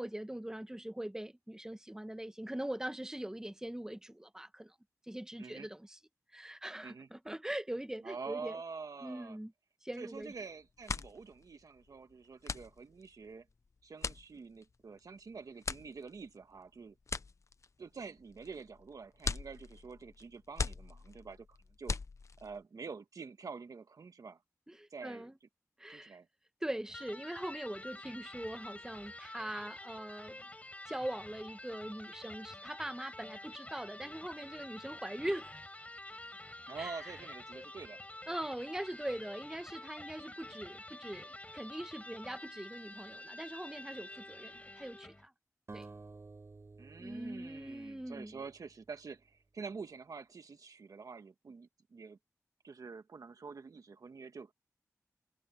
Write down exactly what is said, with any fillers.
过节的动作上就是会被女生喜欢的类型，可能我当时是有一点先入为主了吧，可能这些直觉的嗯哼。东西，嗯哼。有一点有一点，哦，嗯，先所以说这个入为主。在某种意义上来说，就是说这个和医学生去那个相亲的这个经历，这个例子哈，就就在你的这个角度来看，应该就是说这个直觉帮了你的忙，对吧？就可能就呃没有进跳进这个坑是吧？在嗯。就听起来，对，是，因为后面我就听说好像他，呃，交往了一个女生，是他爸妈本来不知道的，但是后面这个女生怀孕了。哦，所以说你的直觉是对的。嗯，应该是对的，应该是他应该是不止不止肯定是人家不止一个女朋友的，但是后面他是有负责任的，他有娶她。对。嗯，所以嗯。说确实，但是现在目前的话，即使娶了的话，也不一也就是不能说就是一纸婚约就